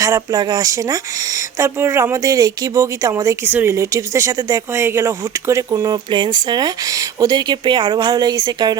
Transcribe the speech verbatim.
খারাপ লাগা আসে না। তারপর আমাদের একই বগিতে আমাদের কিছু রিলেটিভসদের সাথে দেখা হয়ে গেল হুট করে কোনো প্ল্যান ছাড়া। ওদেরকে পেয়ে আরও ভালো লেগেছে, কারণ